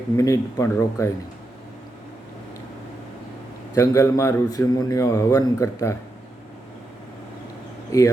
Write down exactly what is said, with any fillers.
Minute પણ રોકાય નહીં. જંગલમાં ઋષિમુનિઓ હવન કરતા. એ